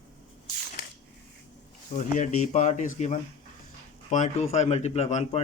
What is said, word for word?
So here D part is given zero point two five multiplied one point